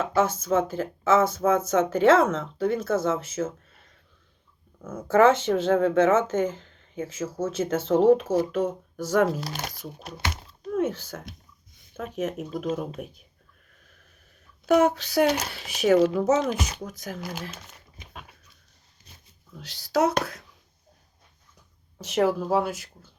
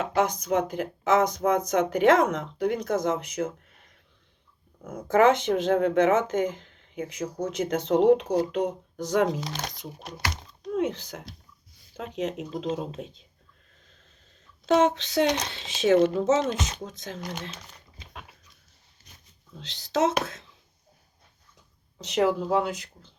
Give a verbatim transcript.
Асватаряна, то він казав, що краще вже вибирати, якщо хочете солодкого, то замінник цукру. Ну і все. Так я і буду робити. Так, все. Ще одну баночку. Це в мене ось так. Ще одну баночку